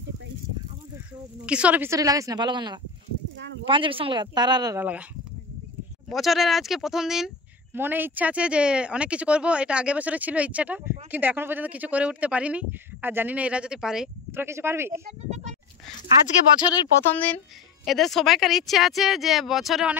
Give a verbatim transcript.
কিশোরের পিছরে লাগাইস না, ভালো গান লাগা, পাঞ্জাবি সঙ্গে লাগা, তারারা লাগা। বছরের আজকে প্রথম দিন, মনে ইচ্ছা আছে যে অনেক কিছু করব, এটা আগে বছরে ছিল ইচ্ছাটা, কিন্তু এখনো পর্যন্ত কিছু করে উঠতে পারিনি। আর জানি না এরা যদি পারে, তোরা কিছু পারবি? আজকে বছরের প্রথম দিন, এদের সবাইকার ইচ্ছে আছে যে বছরে অনেক